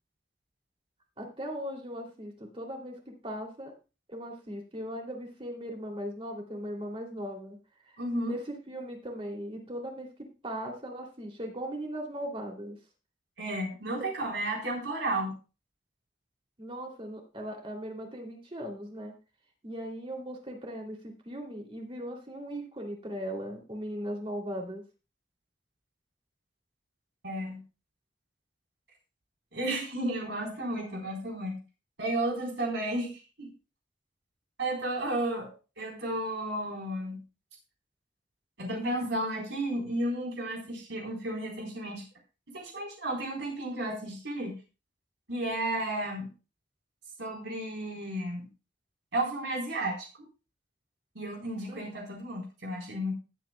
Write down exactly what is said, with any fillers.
Até hoje eu assisto, toda vez que passa, eu assisto. E eu ainda viciei minha irmã mais nova, eu tenho uma irmã mais nova, Uhum. nesse filme também. E toda vez que passa, ela assiste. É igual Meninas Malvadas. É, não tem como, é atemporal. Nossa, não- ela, a minha irmã tem vinte anos, né? E aí eu mostrei pra ela esse filme e virou assim um ícone pra ela, o Meninas Malvadas. É. Eu gosto muito, eu gosto muito. Tem outros também. Eu tô, eu tô, eu tô pensando aqui em um que eu assisti, um filme recentemente. Recentemente não, tem um tempinho que eu assisti, que é sobre. É um filme asiático. E eu indico ele pra todo mundo, porque eu acho ele muito.